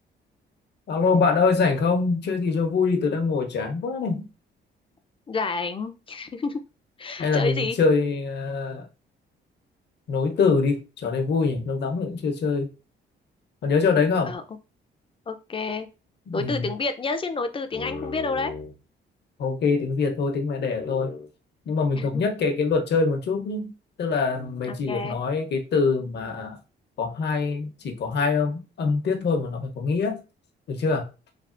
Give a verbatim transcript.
Alo bạn ơi, rảnh không? Chơi gì cho vui đi, tớ đang ngồi chán quá này. Rảnh. Hay là Chơi mình gì? chơi ờ, nối từ đi, trò này vui nhỉ, lâu lắm rồi cũng chưa chơi. Còn nhớ trò đấy không? Ờ, o- ok. Nối từ Ừ. tiếng Việt nhé, chứ nối từ tiếng Anh không biết đâu đấy. Ok, tiếng Việt thôi, tiếng mẹ đẻ thôi. Nhưng mà mình thống nhất cái cái luật chơi một chút nhé. Tức là mình chỉ được Ok. nói cái từ mà có hai, chỉ có hai âm, âm tiết thôi mà nó phải có nghĩa. Được chưa?